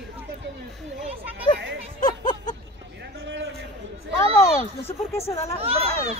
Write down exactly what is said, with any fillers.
¡Vamos! No sé por qué se da la...